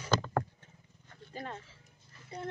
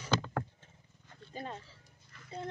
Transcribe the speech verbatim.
Ito na. Ito na.